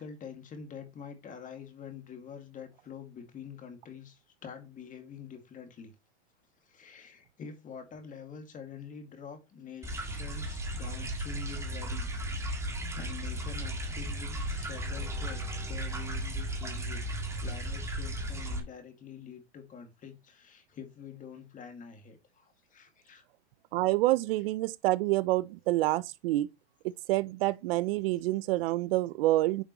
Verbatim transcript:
political tension that might arise when rivers that flow between countries start behaving differently. If water levels suddenly drop, nations downstream will worry, and nations upstream will struggle to absorb the changes. Climate change can indirectly lead to conflicts if we don't plan ahead. I was reading a study about the last week. It said that many regions around the world